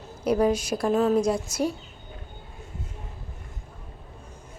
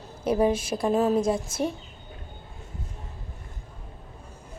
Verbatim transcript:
এবার সেখানেও আমি যাচ্ছি।